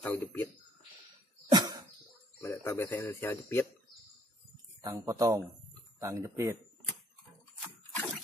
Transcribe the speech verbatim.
tàu chụp biết mà tàu về xe xe chụp biết tăng potong tăng chụp biết